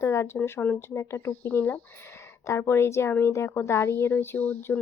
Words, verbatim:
তো তার জন্য সনর জন্য একটা টুপি নিলাম। তারপর এই যে আমি দেখো দাঁড়িয়ে রয়েছি ওর জন্য